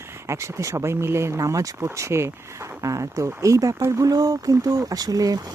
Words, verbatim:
একসাথে সবাই মিলে নামাজ পড়ছে। তো এই ব্যাপারগুলো কিন্তু আসলে